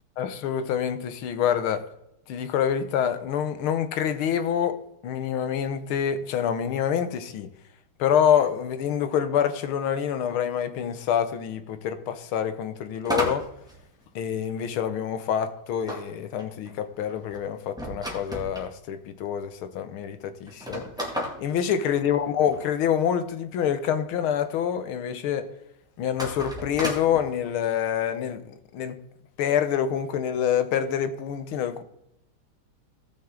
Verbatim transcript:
Assolutamente sì, guarda, ti dico la verità, non, non credevo minimamente, cioè no, minimamente sì, però vedendo quel Barcellona lì non avrei mai pensato di poter passare contro di loro e invece l'abbiamo fatto e tanto di cappello perché abbiamo fatto una cosa strepitosa, è stata meritatissima. Invece credevo, mo- credevo molto di più nel campionato e invece mi hanno sorpreso nel, nel- nel perdere o comunque nel perdere punti nel